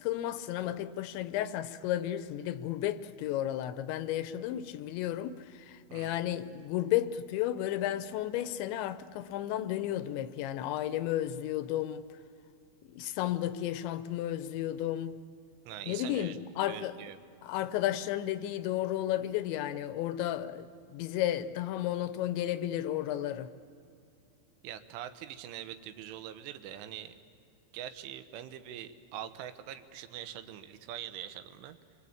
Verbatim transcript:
Sıkılmazsın ama tek başına gidersen sıkılabilirsin. Bir de gurbet tutuyor oralarda. Ben de yaşadığım için biliyorum. E, Yani gurbet tutuyor. Böyle ben son beş sene artık kafamdan dönüyordum hep. Yani ailemi özlüyordum. İstanbul'daki yaşantımı özlüyordum. Ha, Ne insan bileyim, öz- arka, özlüyor. arkadaşların dediği doğru olabilir yani. Orada bize daha monoton gelebilir oraları. Ya tatil için elbette güzel olabilir de hani gerçi ben de bir altı ay kadar yurt dışında yaşadım. Litvanya'da yaşadım ben.